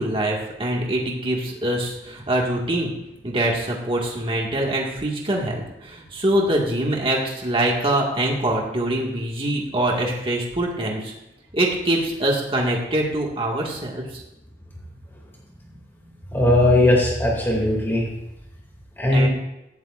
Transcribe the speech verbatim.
life, and it gives us a routine that supports mental and physical health. So the gym acts like a anchor during busy or stressful times. It keeps us connected to ourselves. Uh, yes, absolutely. And And